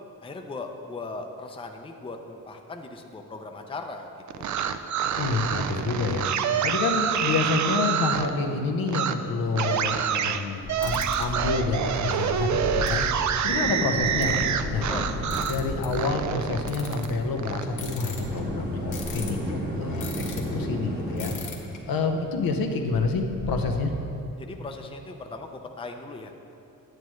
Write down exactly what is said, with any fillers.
akhirnya gue gue keresahan ini gue tumpahkan jadi sebuah program acara gitu. Tapi kan biasanya hal kayak gini nih yang belum amal udah itu ada prosesnya. Nah, dari awal prosesnya sampai lo merasa semua programnya ini eksekusi ini gitu ya. Um, itu biasanya kayak gimana sih prosesnya? Jadi prosesnya itu pertama gue petain dulu ya.